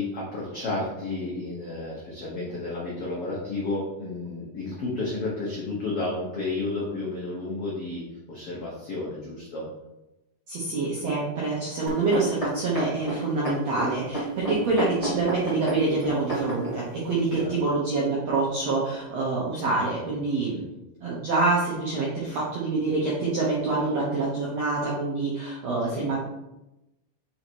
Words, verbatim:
approcciarti in eh, specialmente nell'ambito lavorativo, mhmm, il tutto è sempre preceduto da un periodo più o meno lungo di osservazione, giusto? Sì, sì, sempre. Cioè, secondo me l'osservazione è fondamentale, perché è quella che ci permette di capire chi abbiamo di fronte e quindi che Certo. tipologia di approccio, uhm, usare. Quindi, uhm, già semplicemente il fatto di vedere che atteggiamento hanno durante la giornata, quindi, uhm, se ma